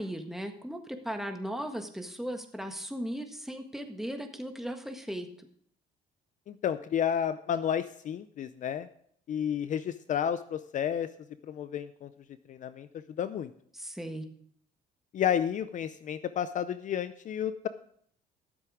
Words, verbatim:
ir, né? Como preparar novas pessoas para assumir sem perder aquilo que já foi feito? Então, criar manuais simples, né, e registrar os processos e promover encontros de treinamento ajuda muito. Sei. E aí o conhecimento é passado adiante e o